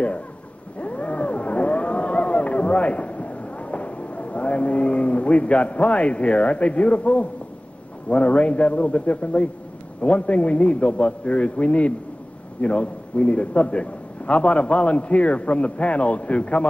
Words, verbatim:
Here. Oh, right. I mean, we've got pies here. Aren't they beautiful? Want to arrange that a little bit differently? The one thing we need, though, Buster, is we need, you know, we need a subject. How about a volunteer from the panel to come up?